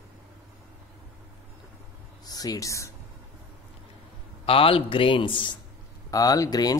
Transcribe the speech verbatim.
seeds. All grains all grains